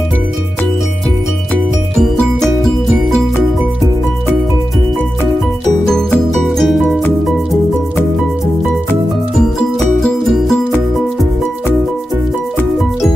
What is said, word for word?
(no speech)